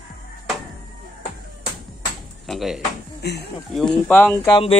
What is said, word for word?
Saan kaya yun? Yung pang kambing.